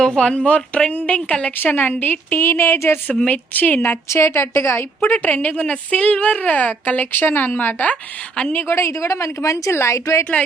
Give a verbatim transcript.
So one more trending collection అండి, teenagers మెచ్చి నచ్చేటట్టుగా ఇప్పుడు ట్రెండింగ్ ఉన్న సిల్వర్ కలెక్షన్ అన్నమాట. అన్నీ కూడా ఇది కూడా మనకి మంచి లైట్ వెయిట్లో